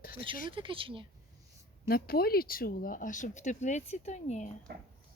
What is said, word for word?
Ви чули таке чи ні? На полі чула, а щоб в теплиці, то ні.